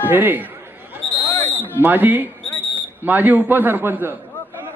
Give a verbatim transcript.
हेरे, माझी माझी उपसरपंच